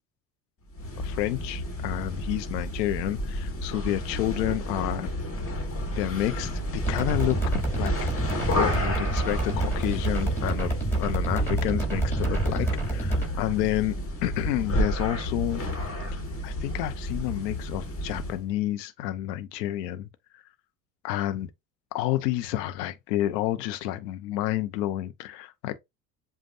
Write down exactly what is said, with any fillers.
French and he's Nigerian, so their children are they're mixed. They kind of look like what you'd expect a Caucasian and, a, and an African's mix to look like. And then there's also, I think I've seen a mix of Japanese and Nigerian, and all these are like they're all just like mind blowing. Like